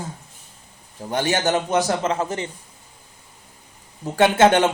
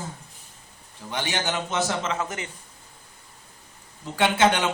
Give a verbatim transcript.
Coba lihat dalam puasa para hadirin. Bukankah dalam